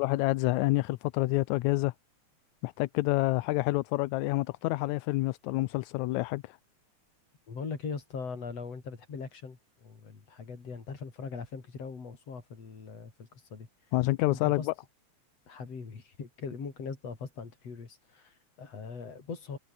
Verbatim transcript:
الواحد قاعد زهقان يا اخي الفترة ديت اجازة. محتاج كده حاجة حلوة اتفرج عليها، ما تقترح عليا فيلم يا اسطى ولا مسلسل ولا اي حاجة؟ بقول لك ايه يا اسطى، انا لو انت بتحب الاكشن والحاجات دي، انت عارف انا بتفرج على افلام كتير قوي موسوعه في ال- في القصه دي. وعشان كده ممكن بسألك بقى. فاست حبيبي كده ممكن يا اسطى فاست اند فيوريوس. آه بص،